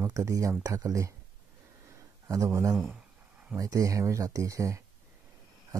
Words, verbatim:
ꯃꯛꯇꯗꯤ ꯌꯥꯝ ꯊꯥꯒꯠꯂꯤ ꯑꯗꯨꯕꯨ ꯅꯪ ꯃꯩꯇꯩ ꯍꯥꯏꯕ ꯖꯥꯇꯤꯁꯦ